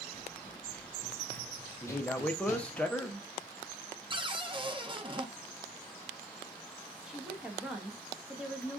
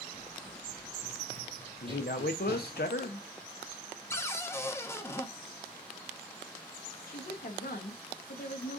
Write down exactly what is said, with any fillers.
Can you not wait for us, driver? She would have run, but there was no